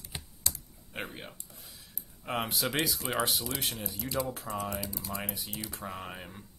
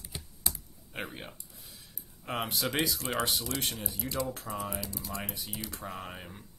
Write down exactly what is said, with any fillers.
There we go. Um, so basically our solution is u double prime minus u prime